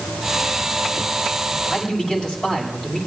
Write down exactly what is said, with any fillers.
Why did you begin to spy for Dmitri?